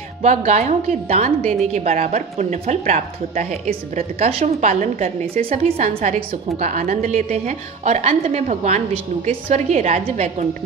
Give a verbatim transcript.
व गायों के दान देने के बराबर पुण्यफल प्राप्त होता है। इस व्रत का शुभ पालन करने से सभी सांसारिक सुखों का आनंद लेते हैं और अंत में भगवान विष्णु के स्वर्गीय राज्य वैकुंठ